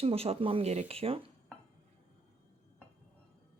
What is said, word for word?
Şimdi boşaltmam gerekiyor.